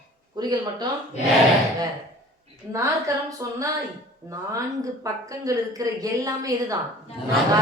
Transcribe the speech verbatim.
குறிகள் மட்டும் வேற. நாற்கரம் சொன்னா நான்கு பக்கங்கள் இருக்கிற எல்லாமே இதுதான்.